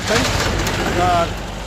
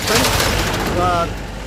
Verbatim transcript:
Friends, uh,